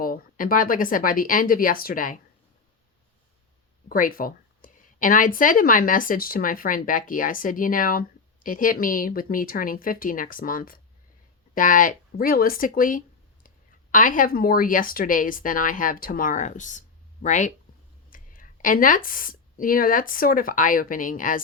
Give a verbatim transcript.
And by, like I said, by the end of yesterday, grateful. And I had said in my message to my friend Becky, I said, you know, it hit me with me turning fifty next month that realistically, I have more yesterdays than I have tomorrows, right? And that's, you know, that's sort of eye-opening as